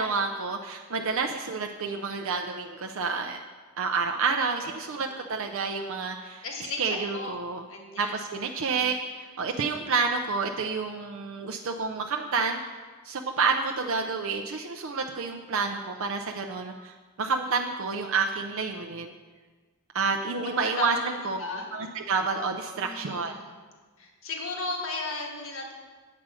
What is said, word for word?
Ginawa ko, madalas isusulat ko yung mga gagawin ko sa, ah, araw-araw, sinusulat ko talaga yung mga Tas chine-check schedule mo, ko. Tapos ganyan. chine-check, "Oh, ito yung plano ko, ito yung gusto kong makamtan, so papaano ko 'to gagawin?" So sinusulat ko yung plano ko para sa gano'n makamtan ko yung aking layunin at hindi Maganda, maiwasan 'di ko ba? yung mga sagabal o distraction. Siguro kaya hindi natin